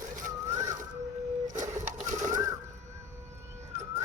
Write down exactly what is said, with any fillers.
(no speech)